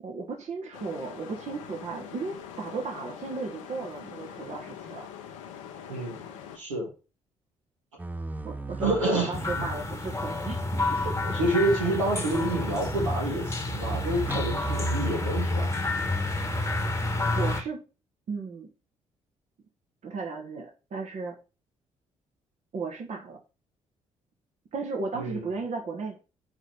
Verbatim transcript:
我我不清楚，我不清楚他，因为打都打了，现在都已经过了那个投票时期了。嗯，是。我我觉得我当时打的不是可以。其实其实当时疫苗不打也行啊，因为可能是有问题的。我是嗯不太了解，但是我是打了，但是我当时是不愿意在国内